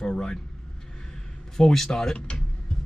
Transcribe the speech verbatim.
for a ride. Before we start it,